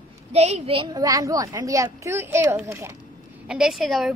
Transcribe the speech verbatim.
They win round one, and we have two arrows again. And this is our